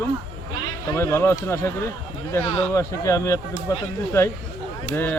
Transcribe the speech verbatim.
সবাই ভালো আছেন আশা করি। যদি এখন আশা কি আমি এতটুকু কথা দিতে চাই যে